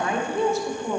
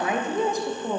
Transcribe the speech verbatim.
ideas before